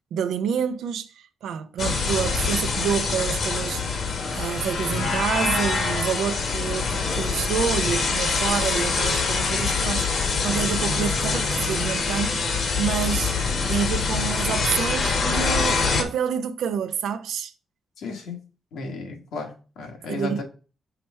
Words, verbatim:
de alimentos, pá, pronto, dou a preferência que dou para as coisas ah, feitas em casa e o valor que, que eu lhes dou e a comer fora e aquelas coisas que são, são mesmo um pouco mais caras, porque felizmente tenho, mas tem a ver com as opções e o papel de educador, sabes? Sim, sim. E claro, é, é Eu diria, exata.